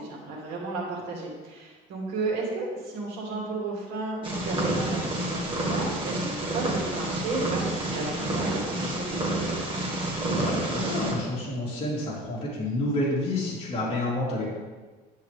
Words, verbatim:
J'aimerais vraiment la partager. Donc, heu, est-ce que si on change un peu le refrain ou qu'il y a quelqu'un qui chante différemment, est-ce que tu crois que ça peut marcher même si la chanson est un peu vieillotte? Bah, tu sais, une chanson ancienne, ça prend en fait une nouvelle vie si tu la réinventes avec